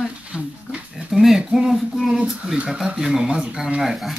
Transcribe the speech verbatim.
なんですか？えっとね、この袋の作り方っていうのをまず考えたん